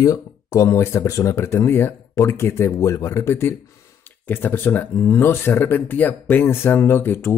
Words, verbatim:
como esta persona pretendía, porque te vuelvo a repetir que esta persona no se arrepentía pensando que tú